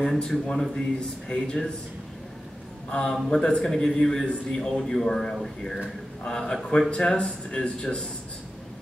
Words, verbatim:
into one of these pages, um, what that's going to give you is the old U R L here. Uh, a quick test is just